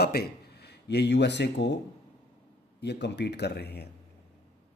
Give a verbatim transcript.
पे ये यूएसए को ये compete कर रहे हैं।